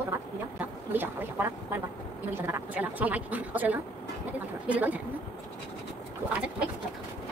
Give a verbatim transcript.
Romat, India, Indonesia, Malaysia, Kuala, Bali, Indonesia, Australia, Australia, Australia, New Zealand, Kuala Isaac, wait,